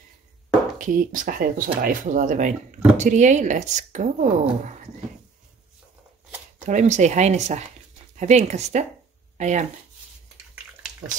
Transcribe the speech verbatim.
kii maskaxdeeda kusoo dhacay fududaaday baan ku tiriyay. Let's go. Talo imisay haynaysaa habeen kasta ayaan